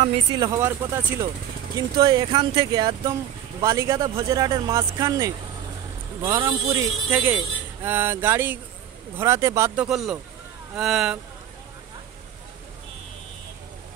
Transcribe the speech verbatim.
মিছিল হওয়ার কথা ছিল, কিন্তু এখান থেকে একদম বালিগাদা ভোজেরহাটের মাঝখানে বহরমপুরি থেকে গাড়ি ঘোরাতে বাধ্য করলো।